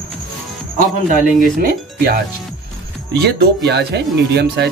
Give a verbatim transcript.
अब हम डालेंगे इसमें प्याज। ये दो प्याज है मीडियम साइज